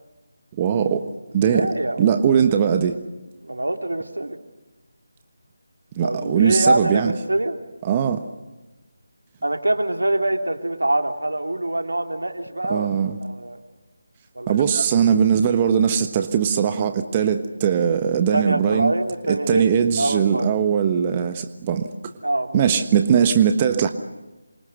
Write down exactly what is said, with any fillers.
واو ده. ازاي يعني؟ لا قول انت بقى دي. انا قلت الانستيريور. لا قول هي السبب هي يعني. الانستيريور. اه. انا كده بالنسبه لي بقى ترتيبة عرب، هل اقوله بقى نقعد نناقش بقى اه ولا ولا ابص انا نكمل؟ بالنسبه لي برضو نفس الترتيب الصراحه. التالت آه، دانيال دانيال براين. براين، التاني التاني ايدج، اه. الاول آه، بانك. اه. ماشي نتناقش من التالت